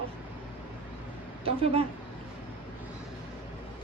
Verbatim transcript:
Don't feel bad.